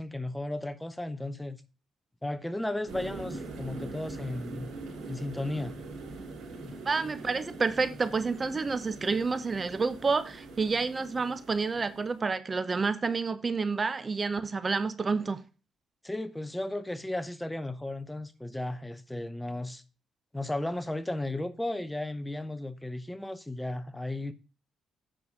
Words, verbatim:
que mejor otra cosa, entonces, para que de una vez vayamos como que todos en, en sintonía. Va, me parece perfecto, pues entonces nos escribimos en el grupo y ya ahí nos vamos poniendo de acuerdo para que los demás también opinen, va, y ya nos hablamos pronto. Sí, pues yo creo que sí, así estaría mejor. Entonces, pues ya, este, nos, nos hablamos ahorita en el grupo y ya enviamos lo que dijimos y ya ahí